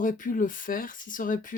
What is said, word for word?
aurait pu le faire, si ça aurait pu